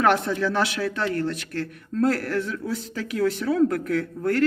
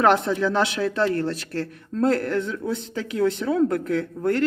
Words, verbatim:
Краса для нашої тарілочки. Ми ось такі ось ромбики вирізали.